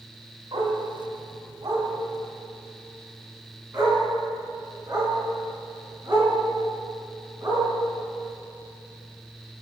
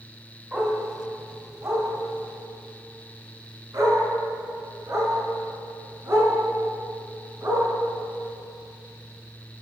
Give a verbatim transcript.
(no speech)